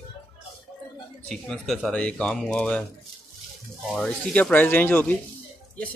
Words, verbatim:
Sequence का सारा ये काम हुआ हुआ है। और इसकी क्या प्राइस रेंज होगी?